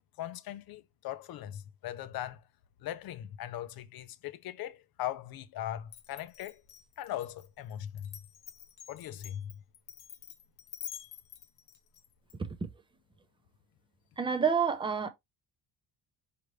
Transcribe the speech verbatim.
constantly thoughtfulness rather than lettering, and also it is dedicated how we are connected and also emotional. What do you say? Another uh,